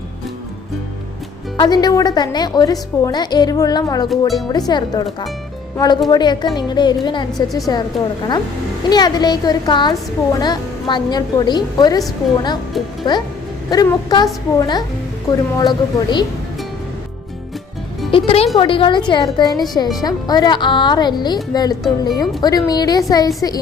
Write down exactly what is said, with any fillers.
അതിൻ്റെ കൂടെ തന്നെ ഒരു സ്പൂണ് എരിവുള്ള മുളക് പൊടിയും കൂടി ചേർത്ത് കൊടുക്കാം. മുളക് പൊടിയൊക്കെ നിങ്ങളുടെ എരിവിനനുസരിച്ച് ചേർത്ത് കൊടുക്കണം. ഇനി അതിലേക്ക് ഒരു കാൽ സ്പൂണ് മഞ്ഞൾപ്പൊടി, ഒരു സ്പൂണ് ഉപ്പ്, ഒരു മുക്കാൽ സ്പൂണ് കുരുമുളക് പൊടി, ഇത്രയും പൊടികൾ ചേർത്തതിന് ശേഷം ഒരു ആറല്ലി വെളുത്തുള്ളിയും ഒരു മീഡിയം സൈസ്